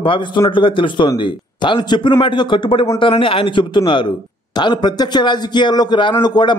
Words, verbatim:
భావిస్తున్నట్లుగా తెలుస్తోంది. తాను చెప్పిన మాటగా కట్టుబడి ఉంటానని ఆయన చెబుతున్నారు. తాను ప్రత్యక్ష రాజకీయాల్లోకి రానని కూడా